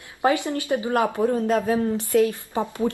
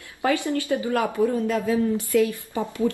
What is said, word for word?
Aici sunt niște dulapuri unde avem safe, papuci,